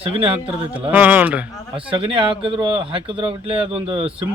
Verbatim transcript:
ಸಗಣಿ ಹಾಕ್ತಿರ್ತೈತಲ್ಲ, ಹ್ಞೂ ರೀ, ಆ ಸಗಣಿ ಹಾಕಿದ್ರು ಹಾಕಿದ್ರ ಒಟ್ಲೆ ಅದೊಂದು ಸಿಂಬಲ್